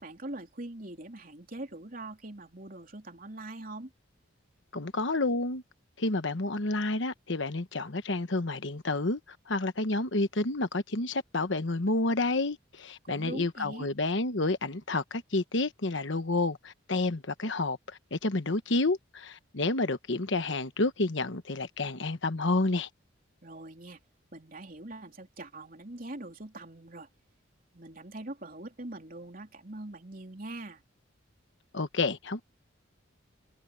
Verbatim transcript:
Bạn có lời khuyên gì để mà hạn chế rủi ro khi mà mua đồ sưu tầm online hông? Cũng có luôn. Khi mà bạn mua online đó thì bạn nên chọn cái trang thương mại điện tử hoặc là cái nhóm uy tín mà có chính sách bảo vệ người mua đấy. Bạn Cũng nên đúng yêu cầu nè. người bán gửi ảnh thật các chi tiết như là logo, tem và cái hộp để cho mình đối chiếu. Nếu mà được kiểm tra hàng trước khi nhận thì lại càng an tâm hơn nè. Rồi nha, mình đã hiểu là làm sao chọn và đánh giá đồ sưu tầm rồi. Mình cảm thấy rất là hữu ích với mình luôn đó. Cảm ơn bạn nhiều nha. Ok, không